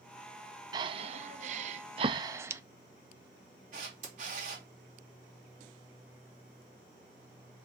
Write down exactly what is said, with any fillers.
(no speech)